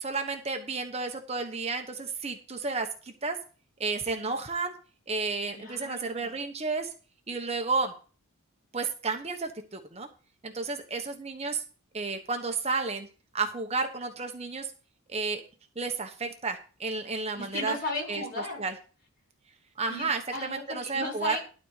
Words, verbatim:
solamente viendo eso todo el día. Entonces, si tú se las quitas, eh, se enojan, eh, empiezan a hacer berrinches y luego, pues, cambian su actitud, ¿no? Entonces, esos niños, eh, cuando salen a jugar con otros niños, eh, les afecta en, en la manera es que no saben eh, social. Ajá, exactamente, no saben no jugar. Saben,